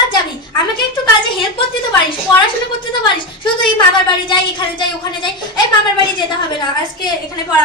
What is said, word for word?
যাবি, আমাকে একটু কাজে হেল্প করতে তো পারিস, পড়াশোনা করতে তো পারিস, শুধু এই মামার বাড়ি যাই, এখানে যাই, ওখানে যাই। এই মামার বাড়ি যেতে হবে না, আজকে এখানে পড়া